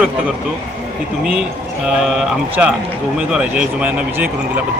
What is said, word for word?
व्यक्त करतो की तुम्ही आमच्या जो उमेदवार आहे जयेश जोमा यांना विजय करून दिल्याबद्दल